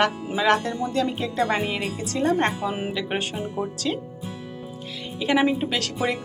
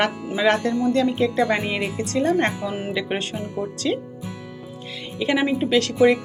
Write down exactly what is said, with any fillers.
রাতের মধ্যে আমি কেকটা বানিয়ে রেখেছিলাম, এখন ডেকোরেশন করছি। এখানে আমি একটু বেশি করে